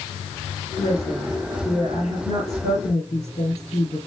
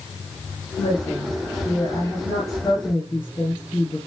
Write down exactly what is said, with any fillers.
Listen, dear, I have not spoken of these things to you before.